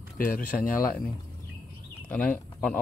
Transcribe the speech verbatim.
biar bisa nyala ini, karena on